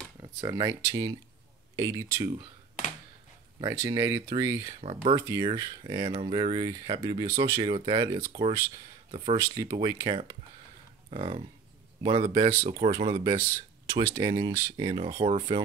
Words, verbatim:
That's a nineteen eighty-two. nineteen eighty-three, my birth year, and I'm very happy to be associated with that. It's, of course, the first sleepaway camp. Um, one of the best, of course, one of the best twist endings in a horror film.